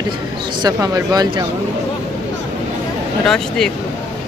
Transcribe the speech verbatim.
सफ़ा मरबाल जाऊँगी, रश देख लो।